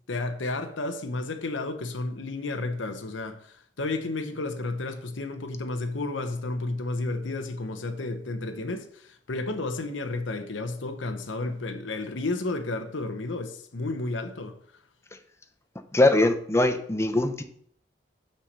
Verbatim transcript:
te, te hartas y más de aquel lado que son líneas rectas. O sea, todavía aquí en México las carreteras pues tienen un poquito más de curvas, están un poquito más divertidas y como sea te, te entretienes. Pero ya cuando vas en línea recta y que ya vas todo cansado, el, el, el riesgo de quedarte dormido es muy, muy alto. Claro, y no hay ningún tipo